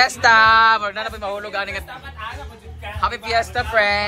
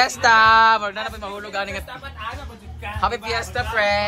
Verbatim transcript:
Fiesta! Wala na pa mahulog. Happy Fiesta, friend!